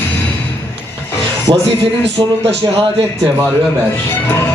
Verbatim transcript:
Vazifenin sonunda şehadet de var Ömer.